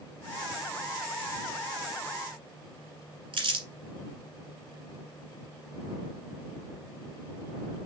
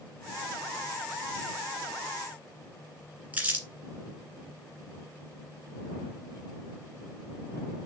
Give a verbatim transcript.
(no speech)